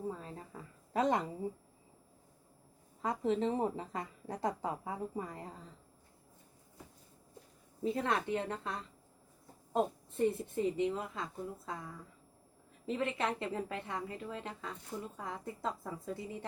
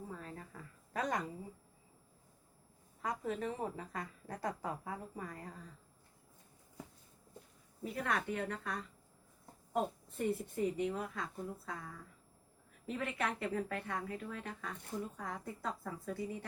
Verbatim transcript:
ไม้นะคะด้านหลังภาพพื้นทั้งหมดนะคะและตัดต่อภาพลูกไม้อะค่ะมีขนาดเดียวนะคะอกสี่สิบสี่นิ้วอะค่ะคุณลูกค้ามีบริการเก็บเงินปลายทางให้ด้วยนะคะคุณลูกค้า ติ๊กต็อก สั่งซื้อที่นี่